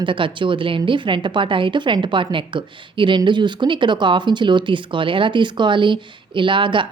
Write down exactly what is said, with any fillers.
అంత ఖర్చు వదిలేయండి. Front part height, front part neck ఈ రెండు చూసుకుని ఇక్కడ ఒక హాఫ్ ఇంచ్ లోతు తీసుకోవాలి. ఎలా తీసుకోవాలి? ఇలాగా